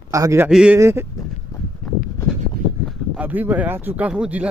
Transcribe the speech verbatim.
आ गया ये। अभी मैं आ चुका हूँ जिला